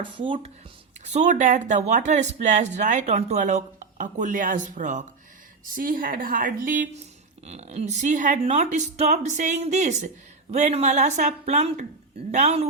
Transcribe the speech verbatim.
foot so that the water splashed right onto Ahulya's frock. She had hardly, she had not stopped saying this when Malasa plumped down